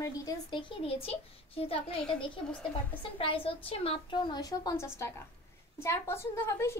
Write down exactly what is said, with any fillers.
আমরা ডিটেইলস দেখিয়ে দিয়েছি, সেহেতু আপনারা এটা দেখে বুঝতে পারতেছেন। প্রাইস হচ্ছে মাত্র নয়শো পঞ্চাশ টাকা। যার পছন্দ হবে